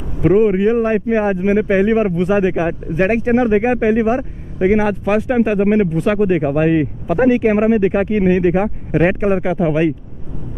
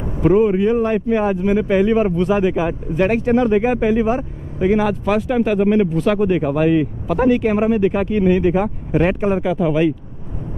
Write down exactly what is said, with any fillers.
Bro real life में आज मैंने पहली बार भूसा देखा। जेड एक्स टेन आर देखा है पहली बार, लेकिन आज फर्स्ट टाइम था जब मैंने भूसा को देखा भाई। पता नहीं कैमरा में देखा कि नहीं देखा, रेड कलर का था भाई।